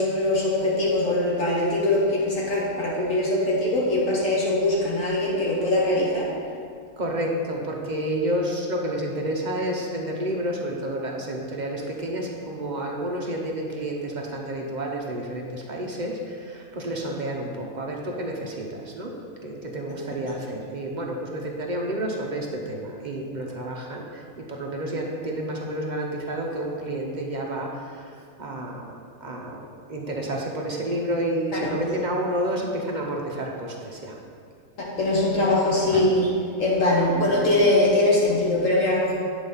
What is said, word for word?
los objetivos o el, para el título que quieren sacar para cumplir ese objetivo, y en base a eso buscan a alguien que lo pueda realizar. Correcto, porque ellos lo que les interesa es vender libros, sobre todo las editoriales pequeñas, y como algunos ya tienen clientes bastante habituales de diferentes países, pues les sondean un poco, a ver tú qué necesitas, ¿no? ¿Qué, qué te gustaría hacer? Y bueno, pues necesitaría un libro sobre este tema, y lo trabajan, y por lo menos ya tienen más o menos garantizado que un cliente ya va a, a interesarse por ese libro, y si lo venden a uno o dos empiezan a amortizar costes ya. Que no es un trabajo así en vano, bueno, tiene, tiene sentido, pero mira,